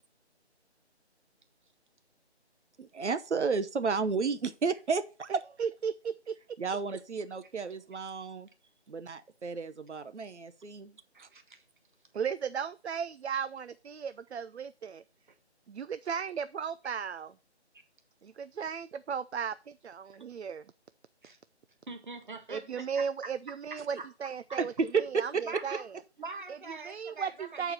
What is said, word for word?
Answer. Somebody, I'm weak. Y'all want to see it? No cap. It's long, but not fat as a bottle. Man, see. Listen, don't say y'all want to see it because listen, you can change the profile. You can change the profile picture on here. If you mean if you mean what you say and say what you mean, I'm just saying. If you mean what you say